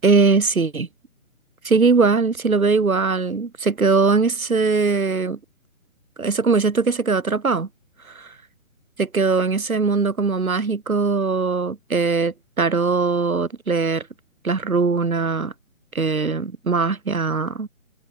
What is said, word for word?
Eh, sí, sigue igual, sí lo veo igual. Se quedó en ese, eso como dices tú que se quedó atrapado. Se quedó en ese mundo como mágico, eh, tarot, leer las runas, eh, magia.